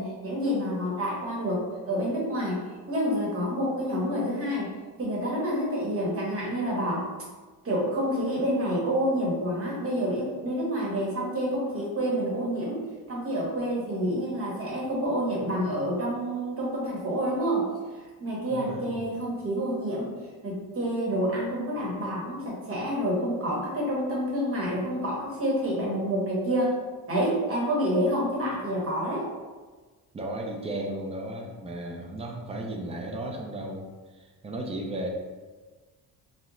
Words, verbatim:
những gì mà họ trải qua được ở bên nước ngoài. Nhưng rồi có một cái nhóm người thứ hai thì người ta rất là thích thể hiện, chẳng hạn như là bảo kiểu không khí bên này ô nhiễm quá, bây giờ đi nước ngoài về xong chê không khí quê mình ô nhiễm, trong khi ở quê thì nghĩ như là sẽ không có ô nhiễm bằng ở trong trong trong thành phố đúng không, này kia chê không khí ô nhiễm, rồi chê đồ ăn không có đảm bảo, không sạch sẽ, rồi không có các cái trung tâm thương mại, rồi không có siêu thị bạn một một này kia. Đấy, em có nghĩ thế không? Cái bạn thì là có đấy. Đó y chang luôn đó, mà nó không phải dừng lại ở đó không đâu. Nó nói chuyện về